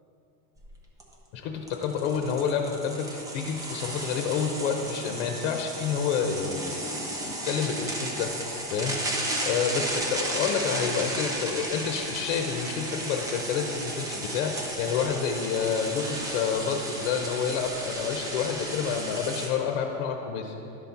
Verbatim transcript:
مشكلته في التكبر قوي ان هو لاعب متكبر بيجي في تصرفات غريبه قوي في وقت مش ما ينفعش فيه ان هو يتكلم بالاسلوب ده، فاهم؟ آه بس اقول لك على حاجه، انت انت شايف ان المشكله تكبر كركلات في الدفاع، يعني واحد زي لوكاس فاسكيز ده ان هو يلعب، معلش واحد زي كده ما قبلش ان هو يلعب معاه في الملعب الخماسي.